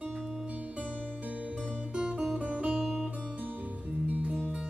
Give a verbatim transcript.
(no speech)